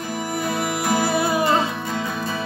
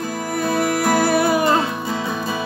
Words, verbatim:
(no speech)